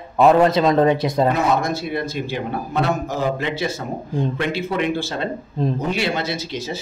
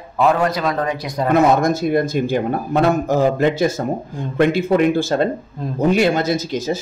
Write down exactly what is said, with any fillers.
Organs ఏమైనా donate చేస్తారా? మనం ఆర్గాన్స్ ఈర్గాన్స్ ఏం చేయమన్నా మనం బ్లడ్ చేస్తాము twenty four into seven only emergency cases.